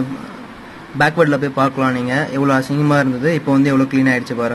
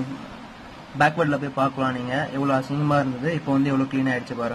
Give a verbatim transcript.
பேக்வர்டில் போய் பார்க்கலாம் நீங்கள் எவ்வளோ அசிங்கமாக இருந்தது, இப்போ வந்து எவ்வளோ க்ளீன் ஆகிடுச்சு பாருங்கள்.